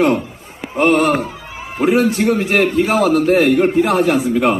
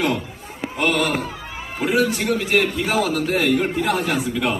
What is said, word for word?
어, 우리는 지금 이제 비가 왔는데 이걸 비난하지 않습니다.